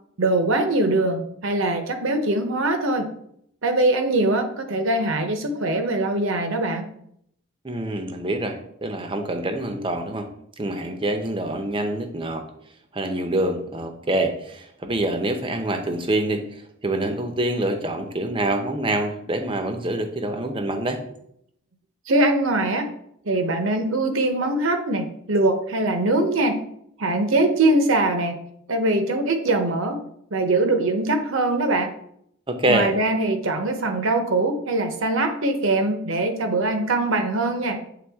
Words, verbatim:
đồ quá nhiều đường hay là chất béo chuyển hóa thôi. Tại vì ăn nhiều á có thể gây hại cho sức khỏe về lâu dài đó bạn. Ừm, mình biết rồi, tức là không cần tránh hoàn toàn, đúng không? Nhưng mà hạn chế những đồ ăn nhanh, nước ngọt hay là nhiều đường, ok. Và bây giờ nếu phải ăn ngoài thường xuyên đi, thì mình nên ưu tiên lựa chọn kiểu nào, món nào để mà vẫn giữ được chế độ ăn uống lành mạnh đấy? Khi ăn ngoài á thì bạn nên ưu tiên món hấp nè, luộc hay là nướng nha. Hạn chế chiên xào nè, tại vì chúng ít dầu mỡ và giữ được dưỡng chất hơn đó bạn. Ok, Ngoài ra thì chọn cái phần rau củ hay là salad đi kèm để cho bữa ăn cân bằng hơn nha.